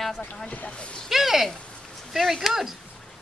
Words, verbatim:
Hours, like one hundred that each. Yeah, very good.